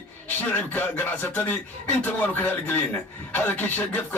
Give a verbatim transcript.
شعبك قناصتدي انت وانو كذلك لينا هذا كي شقفك